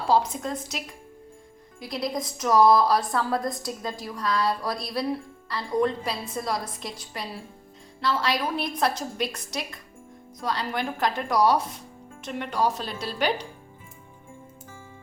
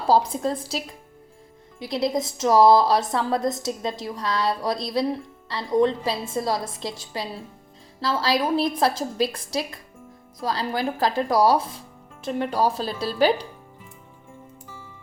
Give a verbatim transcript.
popsicle stick. You can take a straw or some other stick that you have, or even an old pencil or a sketch pen. Now I don't need such a big stick, so I'm going to cut it off, trim it off a little bit.